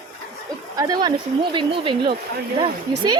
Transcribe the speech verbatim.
Other one is moving, moving. Look. Oh, yeah. There. You see?